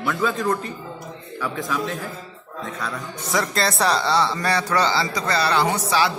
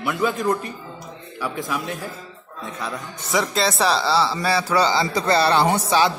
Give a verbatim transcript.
मंडुआ की रोटी आपके सामने है, मैं खा रहा हूँ। सर कैसा, आ, मैं थोड़ा अंत पे आ रहा हूँ। सात